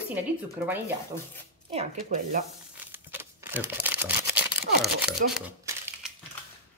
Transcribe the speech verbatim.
di zucchero vanigliato e anche quella è fatta. Ah, perfetto.